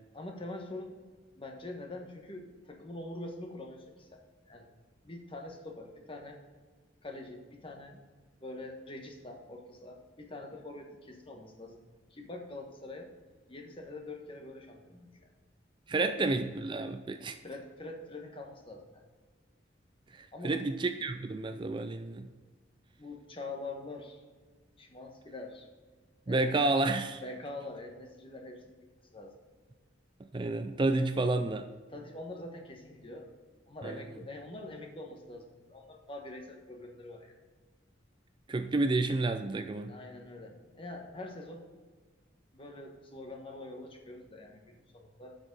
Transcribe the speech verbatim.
Ama temel sorun bence neden? Çünkü takımın omurgasını kuramıyorsun ki sen. Yani bir tane stoper, bir tane kaleci, bir tane böyle regista orta saha, bir tane de forvetin kesin olması lazım. Ki bak Galatasaray'a yedi senede dört kere böyle şampiyon olmuş yani. Fred de mi gitmeli abi peki? Fred, Fred, Fred'in kalması lazım yani. Ama Fred gidecek diye okudum ben sabahleyin. bu Çağlarlar, Şimanskiler, En- B K'lar. B K'lar, En-Nesyriler hepsinin gitmesi lazım. Aynen. Tadic falan da. Tadic onlar zaten kesin gidiyor. Onlar emekli, Aynen. yani onların emekli olması lazım. Onların daha bireysel problemleri var yani. Köklü bir değişim lazım takıma. Aynen öyle. Yani her sezon böyle sloganlarla yola çıkıyoruz da yani günün sonunda